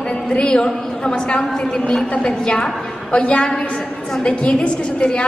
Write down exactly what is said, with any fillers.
Δεντρίων θα μας κάνουν τη τιμή τα παιδιά, ο Γιάννης Τσαντεκίδης και Σωτηριά.